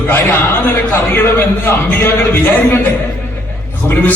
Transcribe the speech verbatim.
കാര്യം ആ നിലക്ക് അറിയണമെന്ന് അമ്പിയാക്കൾ വിചാരിക്കണ്ടേ.